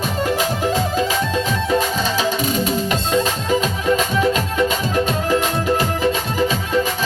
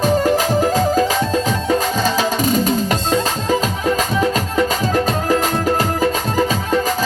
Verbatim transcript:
(no speech)